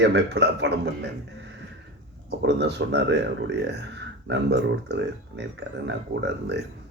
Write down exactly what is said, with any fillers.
அமைப்பில் படம் பண்ணேன். அப்புறம் தான் சொன்னார், அவருடைய நண்பர் ஒருத்தர் பண்ணியிருக்காரு, நான் கூட இருந்து